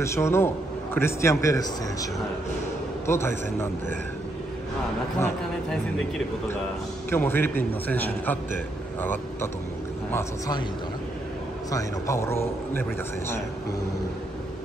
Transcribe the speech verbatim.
優勝のクリスティアン・ペレス選手と対戦なんで、まあ、なかなかね、対戦できることが、うん、今日もフィリピンの選手に勝って上がったと思うけど、はい、まあそのさんいかな、さんいのパオロ・レブリタ選手、はい、うん